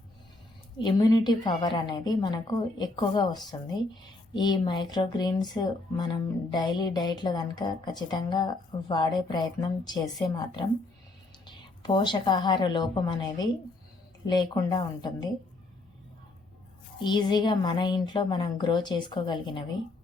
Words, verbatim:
Immunity power అనేది మనకు ఎక్కువగా వస్తుంది. ఈ మైక్రోగ్రీన్స్ మనం డైలీ డైట్లో కనుక ఖచ్చితంగా వాడే ప్రయత్నం చేస్తే మాత్రం పోషకాహార లోపం అనేది లేకుండా ఉంటుంది. ఈజీగా మన ఇంట్లో మనం గ్రో చేసుకోగలిగినవి.